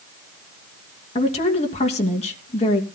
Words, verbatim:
I returned to the parsonage, very